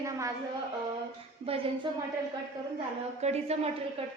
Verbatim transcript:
माझं भज्यांचं material cut करून झालं, कढीचं मटेरियल कट